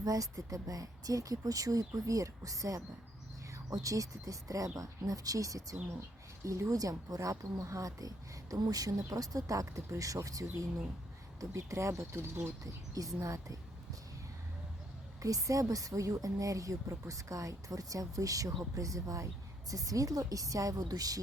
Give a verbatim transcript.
вести тебе, тільки почуй і повір у себе. Очиститись треба, навчися цьому, і людям пора помагати, тому що не просто так ти прийшов в цю війну, тобі треба тут бути і знати. Крізь себе свою енергію пропускай, Творця Вищого призивай, це світло і сяйво душі.